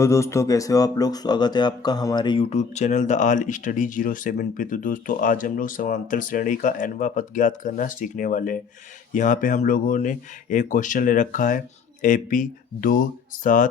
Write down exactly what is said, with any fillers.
तो दोस्तों कैसे हो आप लोग। स्वागत है आपका हमारे YouTube channel the all study zero seven पे। तो दोस्तों आज हम लोग समांतर श्रेणी का एनवा पद ज्ञात करना सीखने वाले हैं। यहाँ पे हम लोगों ने एक क्वेश्चन ले रखा है ए पी दो सात